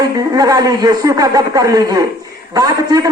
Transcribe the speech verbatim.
लगा लीजिए, स्वीकार कर लीजिए बातचीत